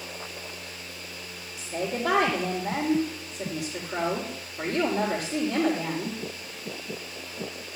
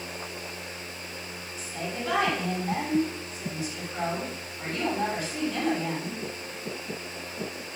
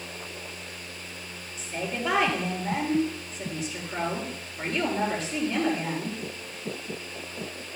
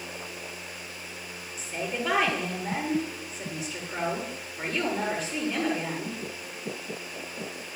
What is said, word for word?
Say goodbye to him then, said Mister Crow, for you'll never see him again.